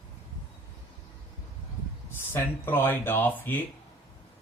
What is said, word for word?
centroid of a